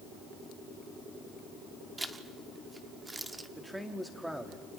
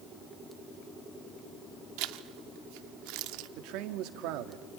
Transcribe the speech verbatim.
The train was crowded,